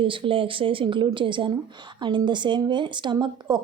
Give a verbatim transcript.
Useful exercise include చేశాను. And in the same way stomach